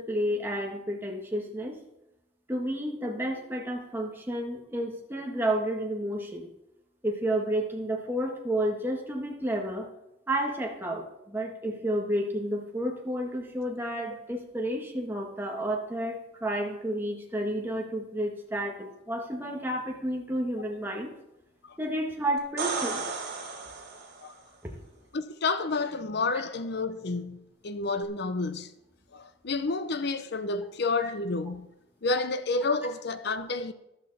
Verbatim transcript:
play and pretentiousness. To me, the best beta function is still grounded in emotion. If you're breaking the fourth wall just to be clever, I'll check out. But if you're breaking the fourth wall to show that desperation of the author trying to reach the reader to bridge that impossible gap between two human minds, then it's heartbreaking. We should talk about moral inversion in modern novels. We've moved away from the pure hero. We are in the era of the anti hero.